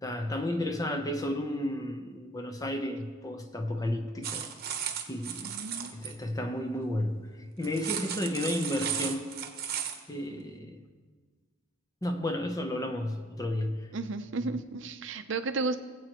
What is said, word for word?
Está, está muy interesante, es sobre un Buenos Aires post-apocalíptico. Y está, está muy, muy bueno. Y me decís esto de que no hay inversión. Eh, no, bueno, eso lo hablamos otro día. Veo que te gusta